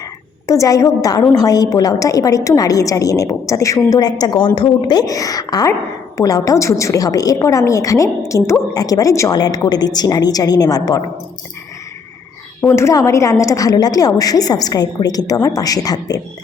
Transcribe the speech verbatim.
তো যাই হোক, দারুণ হয় এই পোলাওটা। এবার একটু নাড়িয়ে চাড়িয়ে নেব যাতে সুন্দর একটা গন্ধ উঠবে আর পোলাওটাও ঝুরঝুরে হবে। এরপর আমি এখানে কিন্তু একেবারে জল অ্যাড করে দিচ্ছি নাড়িয়ে চাড়িয়ে নেওয়ার পর। বন্ধুরা, আমার এই রান্নাটা ভালো লাগলে অবশ্যই সাবস্ক্রাইব করে কিন্তু আমার পাশে থাকবে।